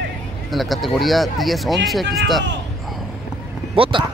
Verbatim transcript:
en la categoría diez once. Aquí está. ¡Bota!